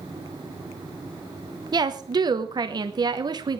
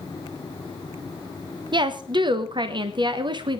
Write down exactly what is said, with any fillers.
Yes, do, cried Anthea. I wish we